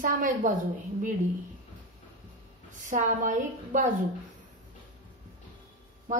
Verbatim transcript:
सामायिक बाजू आहे बीडी, सामायिक बाजू